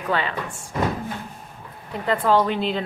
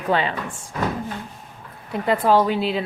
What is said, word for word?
glands. Mm-hmm. I think that's all we need in